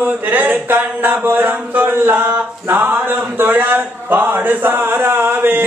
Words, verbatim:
திருக்கண்ணபுரம் சொல்லா நாடும் துயர் பாடு சாராவே